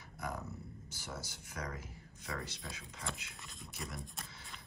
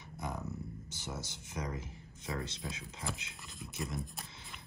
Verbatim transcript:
Um, so it's a very, very special patch to be given